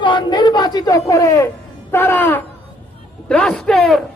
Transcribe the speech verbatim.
নির্বাচিত করে তারা রাষ্ট্রের